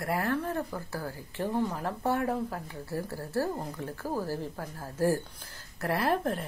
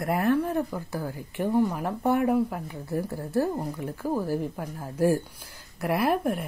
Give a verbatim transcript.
கிராமரை பொறுத்த வரைக்கும் மனப்பாடம் பண்ணுறதுங்கிறது உங்களுக்கு உதவி பண்ணாது. கிராமரை